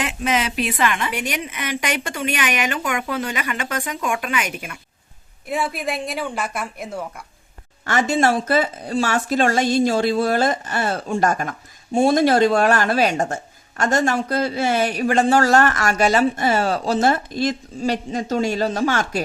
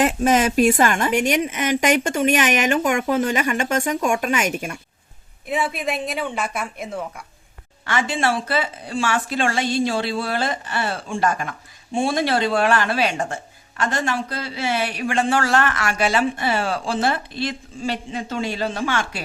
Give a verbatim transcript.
പീസാണ്. ബനിയൻ ടൈപ്പ് തുണി ആയാലും കുഴപ്പമൊന്നുമില്ല, ഹൺഡ്രഡ് പെർസെന്റ് കോട്ടൺ ആയിരിക്കണം. ഇനി നമുക്ക് ഇതെങ്ങനെ ഉണ്ടാക്കാം എന്ന് നോക്കാം. ആദ്യം നമുക്ക് മാസ്കിലുള്ള ഈ ഞൊറിവുകൾ ഉണ്ടാക്കണം. മൂന്ന് ഞൊറിവുകളാണ് വേണ്ടത്. അത് നമുക്ക് ഇവിടെ നിന്നുള്ള അകലം ഒന്ന് ഈ തുണിയിലൊന്ന് മാർക്ക് ചെയ്യണം.